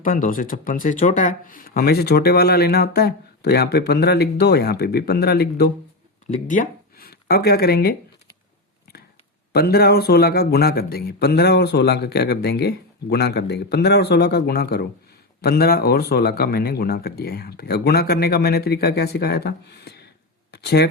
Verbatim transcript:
दो सौ छप्पन से छोटा है, हमें छोटे वाला लेना होता है, तो यहाँ पे पंद्रह लिख दो, यहाँ पे भी पंद्रह लिख दो, लिख दिया। अब क्या करेंगे, पंद्रह और सोलह का गुणा कर देंगे, पंद्रह और सोलह का क्या कर देंगे, गुणा कर देंगे। पंद्रह और सोलह का गुणा करो, पंद्रह और सोलह का मैंने गुणा कर दिया यहाँ पे। अब गुणा करने का मैंने तरीका क्या सिखाया था, छह